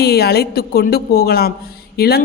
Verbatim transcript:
அழைத்து கொண்டு போகலாம். இளங்